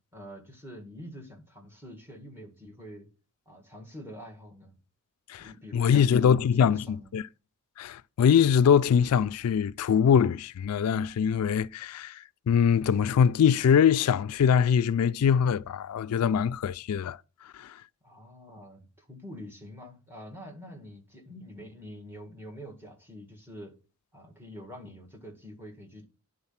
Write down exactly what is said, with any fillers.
呃，就是你一直想尝试却又没有机会啊、呃尝试的爱好呢？比比如我一直都像是挺想去，运动呢？对，我一直都挺想去徒步旅行的，但是因为，嗯，怎么说，一直想去，但是一直没机会吧，我觉得蛮可惜的。啊，徒步旅行吗？啊，那那你假你你没你你有你有没有假期，就是啊可以有让你有这个机会可以去